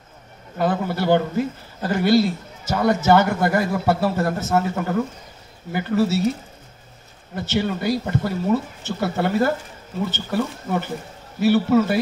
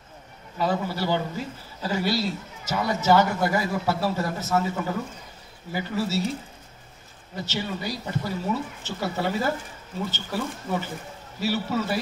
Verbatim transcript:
రాధాకొండ మధ్యలో ఉంది. అక్కడికి వెళ్ళి చాలా జాగ్రత్తగా ఏదో పద్మ ఉంటుంది అంటే సాంద్యత ఉంటారు, మెట్లు దిగి అక్కడ చేళ్ళు ఉంటాయి, పట్టుకొని మూడు చుక్కలు తల మీద, మూడు చుక్కలు నోట్లే, నీళ్ళు ఉప్పులు ఉంటాయి.